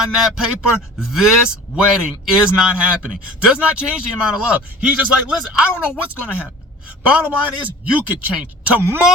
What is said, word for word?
on that paper, this wedding is not happening. Does not change the amount of love. He's just like, listen, I don't know what's going to happen. Bottom line is, you could change tomorrow.